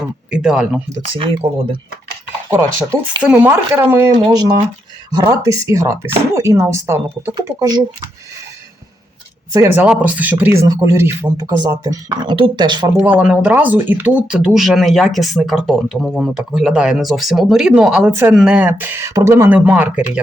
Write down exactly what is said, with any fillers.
ідеально до цієї колоди. Коротше, тут з цими маркерами можна гратись і гратись. Ну і наостанок таку покажу. Це я взяла просто, щоб різних кольорів вам показати. Тут теж фарбувала не одразу, і тут дуже неякісний картон, тому воно так виглядає не зовсім однорідно, але це не проблема не в маркері.